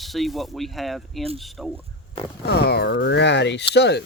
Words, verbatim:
see what we have in store. Alrighty, so